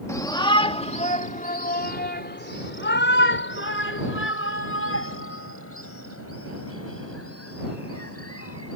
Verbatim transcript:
(no speech)